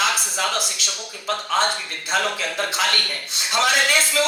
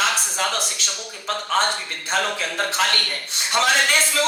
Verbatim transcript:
लाख से ज्यादा शिक्षकों के पद आज भी विद्यालयों के अंदर खाली हैं। हमारे देश में